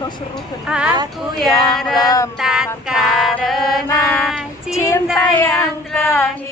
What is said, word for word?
Aku yang rentan karena cinta yang telah